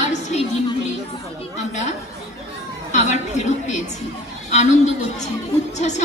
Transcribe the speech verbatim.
আর সেই দিনগুলি আমরা আবার ফেরত পেয়েছি, আনন্দ করছি, উচ্ছ্বাসে